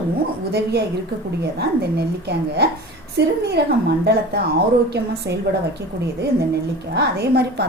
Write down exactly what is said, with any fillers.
உதவியாக இருக்கக்கூடியதான் இந்த நெல்லிக்காய்ங்க. சிறுநீரக மண்டலத்தை ஆரோக்கியமாக செயல்பட வைக்கக்கூடியது இந்த நெல்லிக்காய். அதே மாதிரி